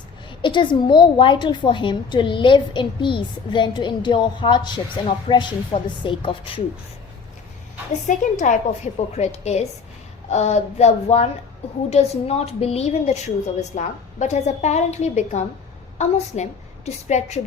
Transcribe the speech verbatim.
It is more vital for him to live in peace than to endure hardships and oppression for the sake of truth. The second type of hypocrite is uh, the one who does not believe in the truth of Islam but has apparently become a Muslim to spread tribulation.